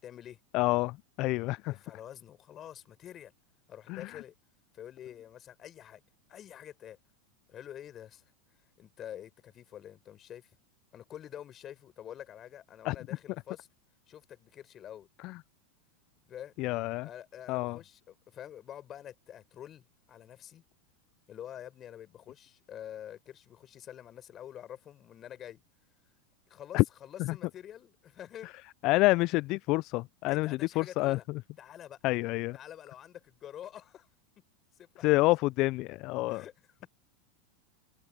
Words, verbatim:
تعمل ايه؟ اه ايوه. خف على وزنه وخلاص ماتيريال. اروح داخل، فيقول لي مثلا اي حاجه اي حاجه تقال. اقول له ايه ده يا اسطى؟ انت انت خفيف ولا إيه؟ انت مش شايف انا كل ده ومش شايفه؟ طب اقول لك على حاجه، انا وانا داخل الفصل شفتك بكرش الاول، فاهم؟ يا انا أنا اه بخش، فاهم؟ بقعد بقى انا أت- اترول على نفسي، اللي هو يا ابني انا بقيت بخش آه كرش بيخش يسلم على الناس الاول ويعرفهم ان انا جاي. خلاص خلصت الماتيريال. انا مش هديك فرصه، انا انت مش هديك عندكش حاجه فرصه. تقولها؟ تعالى بقى، ايوه ايوه. تعالى بقى لو عندك الجراءه. سيبنا اقف حجز. قدامي اه.